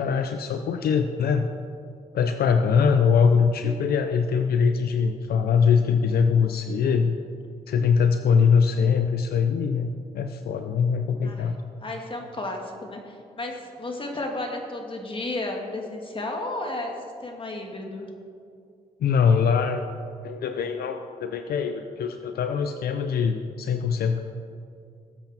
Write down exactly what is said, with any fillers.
acha que só porque, né, tá te pagando ou algo do tipo, ele, ele tem o direito de falar do jeito que ele quiser com você, você tem que estar disponível sempre, isso aí é, é foda, né? É complicado. Ai, ai, isso é um clássico, né? Mas você trabalha todo dia presencial ou é sistema híbrido? Não, lá ainda bem, não, ainda bem que é híbrido, porque eu, eu tava no esquema de cem por cento